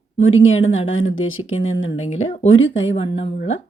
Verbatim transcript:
മുരിങ്ങയാണ് നടാൻ ഉദ്ദേശിക്കുന്നതെന്നുണ്ടെങ്കിൽ ഒരു കൈ വണ്ണമുള്ള